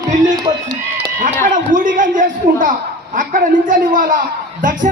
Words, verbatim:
ఢిల్లీకి వచ్చి అక్కడ ఊడిగం చేసుకుంటా అక్కడ నుంచి ఇవాళ దక్షిణ